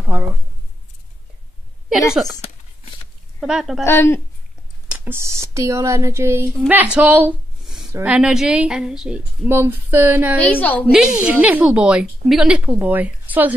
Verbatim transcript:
Viral. Yeah, yes. Just look. Not bad, not bad. Um, Steel Energy. Metal. Sorry. Energy. Energy. Monferno. These all Ninja, Nipple Boy. We got Nipple Boy. So